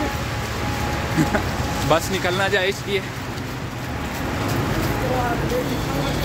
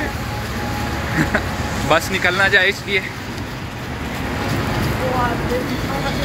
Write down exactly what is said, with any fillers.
बस निकलना जाए इसलिए।